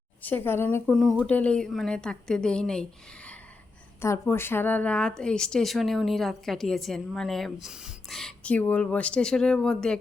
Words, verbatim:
সে কারণে কোনো হোটেলেই মানে থাকতে দেই নাই। তারপর সারা রাত এই স্টেশনে উনি রাত কাটিয়েছেন। মানে কি বলবো, স্টেশনের মধ্যে